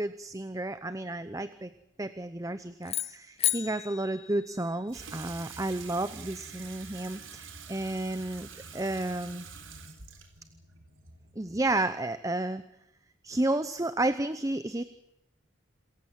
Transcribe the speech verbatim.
good singer. I mean, I like Pe- Pepe Aguilar. He has he has a lot of good songs. Uh, I love listening to him, and um, yeah, uh, uh, he also I think he he